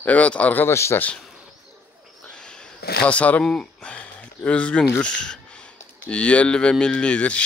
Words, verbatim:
Evet arkadaşlar, tasarım özgündür, yerli ve millidir.